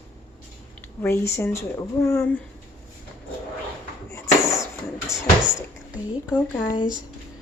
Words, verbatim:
raisins with rum. It's fantastic. There you go, guys.